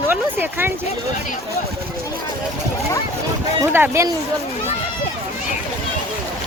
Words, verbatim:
ઓલું છે ખાંડ છે હું તાર બેન નું